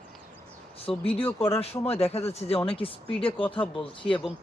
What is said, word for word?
so video করার সময় দেখা যাচ্ছে যে অনেক স্পিডে কথা বলছি এবং